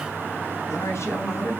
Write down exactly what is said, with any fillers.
All right, y'all.